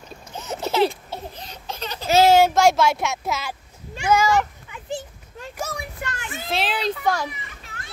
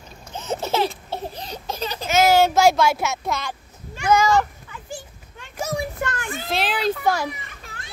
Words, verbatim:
And bye-bye, Pat Pat. No, well, I think let's go inside. Very fun.